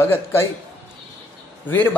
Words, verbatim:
ભગત કઈ વીર